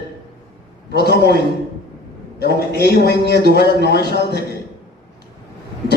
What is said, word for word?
প্রথম উইং এবং এই উইংয়ে দু হাজার নয় সাল থেকে